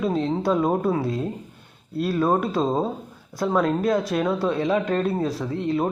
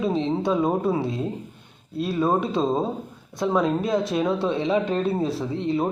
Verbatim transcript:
ఇంత లోటు ఉంది. ఈ లోటుతో అసలు మన ఇండియా చైనాతో ఎలా ట్రేడింగ్ చేస్తుంది? ఈ లోటు